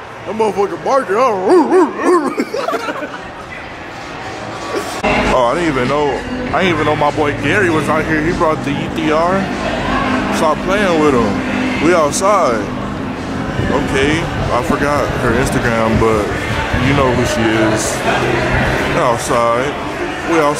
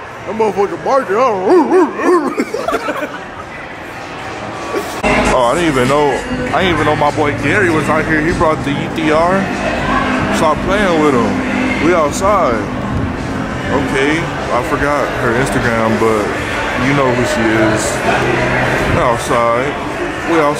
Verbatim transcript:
That motherfucker barking. Oh, I didn't even know. I didn't even know my boy Gary was out here. He brought the E T R. Stop playing with him. We outside. Okay, I forgot her Instagram, but you know who she is. Outside. We outside.